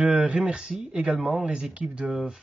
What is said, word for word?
Je remercie également les équipes de